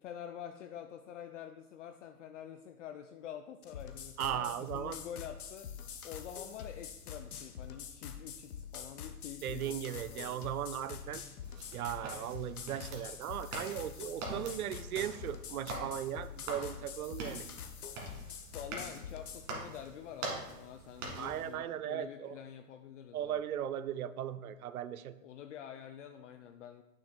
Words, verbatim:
Fenerbahçe Galatasaray derbisi var. Sen Fenerlisin kardeşim, Galatasaraylısın. Aa o zaman gol attı. O zaman var ya ekstra bir keyif. Hani üç x falan bir keyif. Dediğin gibi ya, o zaman harbiden ya vallahi güzel şeylerdi ama kanka oturalım bir izleyelim şu maçı falan ya. Böyle bir takılalım yani. Vallahi iki hafta sonra derbi var aslında. Sen aynen aynen evet. Bir plan yapabiliriz. Olabilir olabilir yapalım kanka, haberleşelim. Onu bir ayarlayalım aynen. Ben